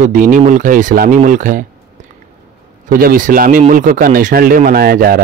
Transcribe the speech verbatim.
तो दीनी मुल्क है, इस्लामी मुल्क है। तो जब इस्लामी मुल्क का नेशनल डे मनाया जा रहा है